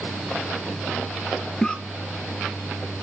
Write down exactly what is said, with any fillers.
(no speech)